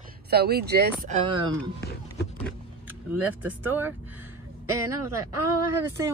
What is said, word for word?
So we just um left the store, and I was like, oh, I haven't seen